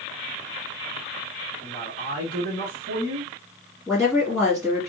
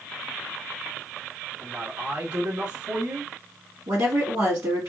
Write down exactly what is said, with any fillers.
And now I did enough for you? Whatever it was, the